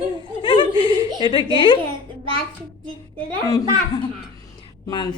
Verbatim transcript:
এটা কি মাংস